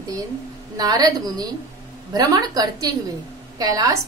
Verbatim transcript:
दिन नारद मुनि भ्रमण करते हुए कैलाश